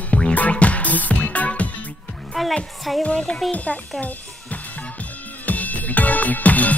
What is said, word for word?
I like to tell you where to be, but girls.